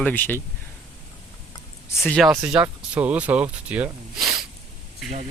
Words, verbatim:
bir şey. Sıcağı sıcak, soğuğu soğuk tutuyor. Sıcağı